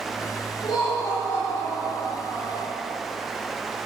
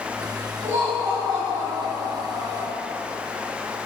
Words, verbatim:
(no speech)